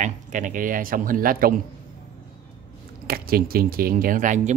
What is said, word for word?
Cây này cây sông Hinh lá trung, cắt chiền chiền chiền dẫn ra giống